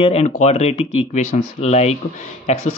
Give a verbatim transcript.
and quadratic equations like x